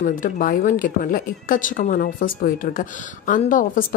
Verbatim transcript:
வந்துட்டு by one get ஒன்ல எக்கச்சக்கமான ஆஃபர்ஸ் போயிட்டு இருக்கு. அந்த ஆஃபர்ஸ்